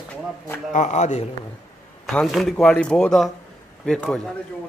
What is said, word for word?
आ आ देख लो थान थुन की क्वालिटी बहुत आ वेखो जी।